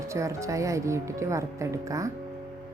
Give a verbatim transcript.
കുറച്ച് കുറച്ചായി അരി ഇട്ടിട്ട് വറുത്തെടുക്കാം.